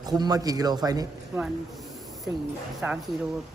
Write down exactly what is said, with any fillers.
คุมมากี่กิโลไฟนี้วันสี่สามสี่โล